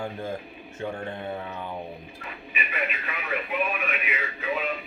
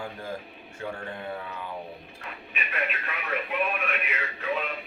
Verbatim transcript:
Uh, shut her down. Dispatcher, Conrail twelve oh nine here, going up.